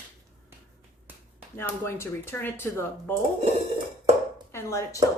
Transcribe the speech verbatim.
Now I'm going to return it to the bowl and let it chill.